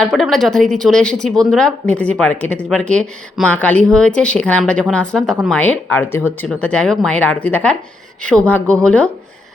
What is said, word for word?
তারপরে আমরা যথারীতি চলে এসেছি বন্ধুরা নেতাজি পার্কে। নেতাজি পার্কে মা কালী হয়েছে, সেখানে আমরা যখন আসলাম তখন মায়ের আরতি হচ্ছিল। তা যাই হোক, মায়ের আরতি দেখার সৌভাগ্য হলো।